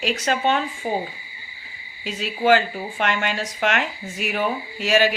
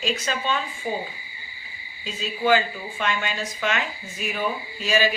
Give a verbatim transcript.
x upon four is equal to five minus five, zero. Here again